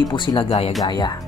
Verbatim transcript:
Hindi po sila gaya-gaya.